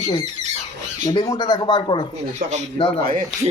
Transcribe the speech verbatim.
নব্বই গুণটা দেখো বার করো দাদা।